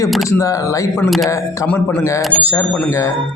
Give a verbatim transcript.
பிடிச்சிருந்தா லைக் பண்ணுங்கள், கமெண்ட் பண்ணுங்கள், ஷேர் பண்ணுங்கள்.